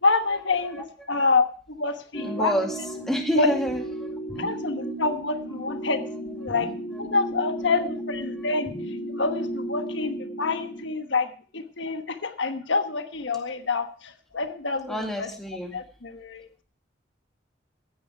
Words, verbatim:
Why am I paying this uh bus fee back Boss. then? But I don't understand what we wanted. Like, when I was our childhood friends, then you always be working, be buying things, like eating, and just working your way down. So I think that's one of my Honestly. fondest memories.